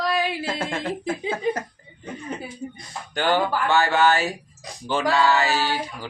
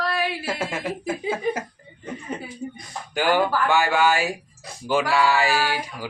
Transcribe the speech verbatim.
Tuh, bye bye. Good night.